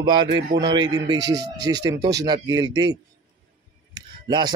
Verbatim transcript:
Bad rin po ng rating based system to, si not guilty. Last